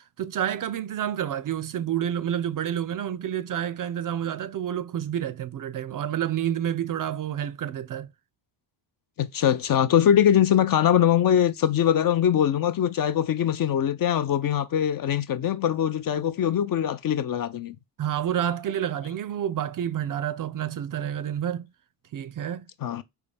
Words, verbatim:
तो चाय का भी इंतजाम करवा दियो, उससे बूढ़े लोग मतलब जो बड़े लोग हैं ना उनके लिए चाय का इंतजाम हो जाता है, तो वो लोग खुश भी रहते हैं पूरे टाइम, और मतलब नींद में भी थोड़ा वो हेल्प कर देता है। अच्छा अच्छा, तो फिर ठीक है, जिनसे मैं खाना बनवाऊंगा ये सब्जी वगैरह उनको भी बोल दूंगा कि वो चाय कॉफी की मशीन और लेते हैं और वो भी वहाँ पे अरेंज कर दें, पर वो जो चाय कॉफी होगी वो पूरी रात के लिए कर लगा देंगे। हाँ वो रात के लिए लगा देंगे, वो बाकी भंडारा तो अपना चलता रहेगा दिन भर। ठीक है। हाँ